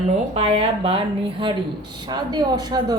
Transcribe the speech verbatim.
পায়া বা নিহারি, স্বাদে অসাধারণ।